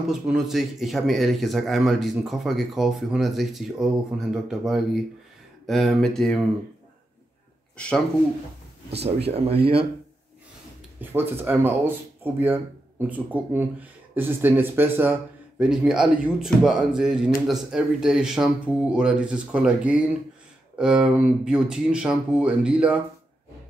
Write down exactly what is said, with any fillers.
Shampoos benutze ich. Ich habe mir ehrlich gesagt einmal diesen Koffer gekauft für hundertsechzig Euro von Herrn Doktor Balgi äh, mit dem Shampoo. Das habe ich einmal hier. Ich wollte es jetzt einmal ausprobieren, um zu gucken, ist es denn jetzt besser, wenn ich mir alle YouTuber ansehe, die nehmen das Everyday Shampoo oder dieses Kollagen ähm, Biotin Shampoo in lila.